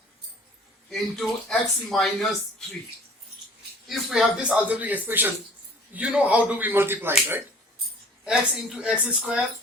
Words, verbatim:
into x minus three. If we have this algebraic expression, you know how do we multiply it, right? X into x square